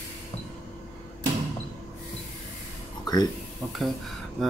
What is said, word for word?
OK。OK， 那